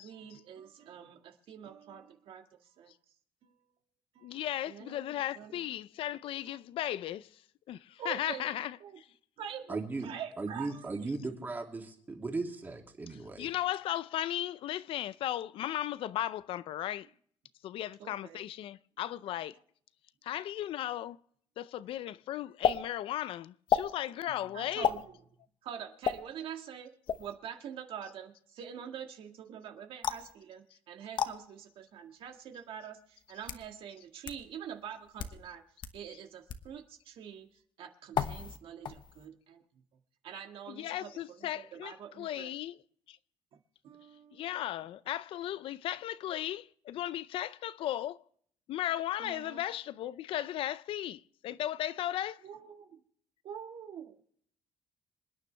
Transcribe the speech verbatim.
Weed is um, a female plant deprived of sex. Yes, because it has seeds. Technically, it gives babies. Are you are you are you deprived of what is sex anyway? You know what's so funny? Listen, so my mom was a Bible thumper, right? So we had this okay. conversation. I was like, "How do you know the forbidden fruit ain't marijuana?" She was like, "Girl, what?" Hold up, Kelly, what did I say? We're back in the garden, sitting under a tree, talking about whether it has feeling, and here comes Lucifer trying to chat shit about us, and I'm here saying the tree, even the Bible can't deny, it is a fruit tree that contains knowledge of good and evil. And I know yes, technically, yeah, absolutely. Technically, if you want to be technical, marijuana mm-hmm. is a vegetable because it has seeds. Ain't that what they told us? Ooh. Ooh.